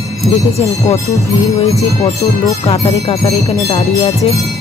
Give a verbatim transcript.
দেখেছেন কত ভিড় হয়েছে, কত লোক কাতারে কাতারে এখানে দাঁড়িয়ে আছে।